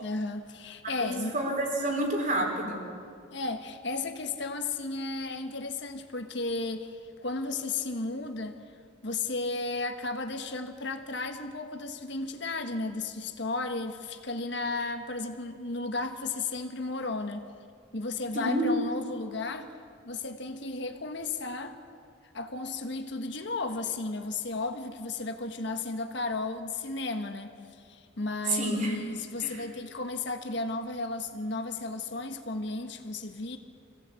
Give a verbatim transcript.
Aham. É, Aqui se for uma decisão muito rápida. É, essa questão assim é, é interessante porque quando você se muda, você acaba deixando para trás um pouco da sua identidade, né, da sua história, fica ali na, por exemplo, no lugar que você sempre morou, né? E você vai para um Sim, novo lugar, você tem que recomeçar a construir tudo de novo, assim, né? Você, óbvio que você vai continuar sendo a Carol de cinema, né? sim. Mas você vai ter que começar a criar nova rela- novas relações com o ambiente que você vive.